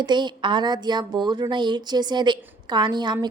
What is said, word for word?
అయితే ఆరాధ్య బోరున ఏడ్చేసేది. కానీ ఆమె